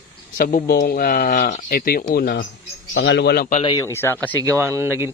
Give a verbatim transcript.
sa bubong, uh, ito yung una. Pangalawa lang pala yung isa kasi gawang naging